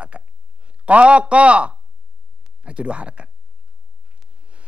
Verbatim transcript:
Qa qa. Itu dua harakat.